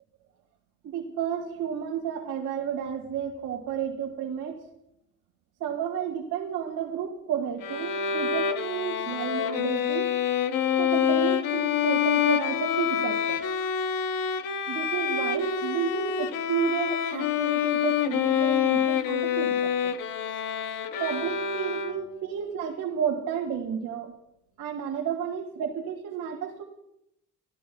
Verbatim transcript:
Because humans are evolved as a cooperative primates, survival depends on the group cohesion. Predator is well known so the prey preferences would also be detected. This is why being excluded activities are considered easier for the predators. Public speaking feels like a mortal danger. And another one is reputation matters too.